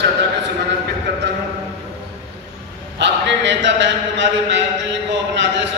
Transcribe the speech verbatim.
श्रद्धा का सुमन अर्पित करता हूँ। अपनी नेता बहन कुमारी महेंद्र जी को अपना आदेश